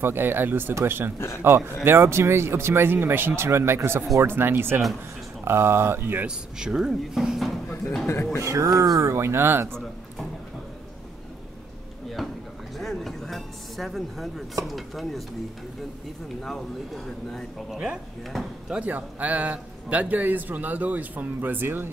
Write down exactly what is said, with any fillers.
Fuck, I, I lose the question. Oh, they're optimi optimizing a machine to run Microsoft Word ninety-seven. Uh, yes, sure. Sure, why not? Man, you have seven hundred simultaneously, even even now, later at night. Yeah? Yeah. That, yeah. Uh, that guy is Ronaldo, is from Brazil.